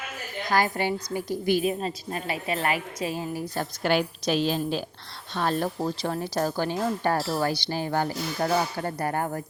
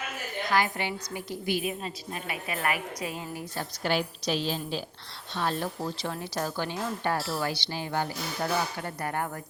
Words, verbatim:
Hi friends, మీకు ఈ video నచ్చినట్లయితే లైక్ చేయండి, సబ్స్క్రైబ్ చేయండి. హాల్లో కూర్చొని చదువుకొని ఉంటారు వైష్ణవి వాళ్ళు. ఇంకా అక్కడ ధర వచ్చి